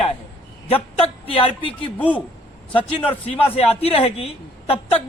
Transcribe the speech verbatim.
है। जब तक टीआरपी की बू सचिन और सीमा से आती रहेगी तब तक